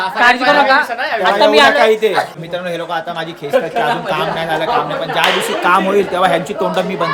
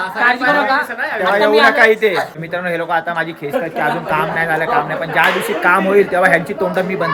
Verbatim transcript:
तेव्हा येऊ नका इथे. मित्रांनो हे लोक आता माझी खेचतात की अजून काम नाही झालं काम नाही, पण ज्या दिवशी काम होईल तेव्हा ह्यांची तोंड मी बंद